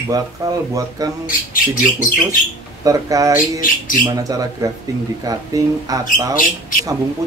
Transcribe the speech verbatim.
bakal buatkan video khusus terkait gimana cara grafting di cutting atau sambung putus.